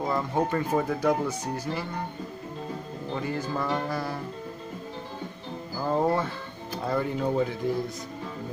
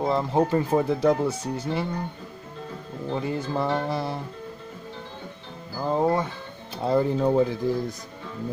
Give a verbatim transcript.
Well, I'm hoping for the double seasoning. What is my... Oh, I already know what it is.